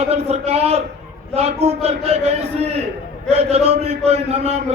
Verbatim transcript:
ਸਰਕਾਰ ਲਾਗੂ ਕਰਕੇ ਗਈ ਸੀ ਕਿ ਜਦੋਂ ਵੀ ਕੋਈ ਨਵਾਂ